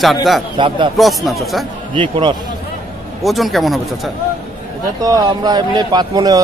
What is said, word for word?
চার দাঁত চার দাঁত ক্রস না চাচা? জি ক্রস। ওজন কেমন হবে চাচা? এটা তো আমরা এমনি পাঁচ মনে